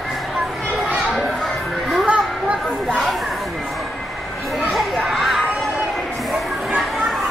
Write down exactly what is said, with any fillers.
Đúng không? Nó không đỡ mà.